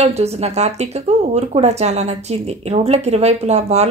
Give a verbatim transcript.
చూసిన కార్తీకకు ఊరు కూడా చాలా నచ్చింది. రోడ్లకు ఇరువైపులా బాల్